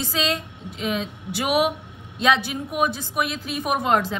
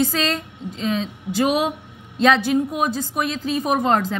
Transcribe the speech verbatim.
इसे जो या जिनको जिसको ये थ्री फोर वर्ड्स हैं